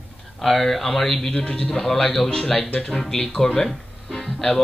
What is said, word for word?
আর আমার এই ভিডিওটি যদি ভালো লাগে অবশ্যই লাইক বাটনে ক্লিক করবেন এবং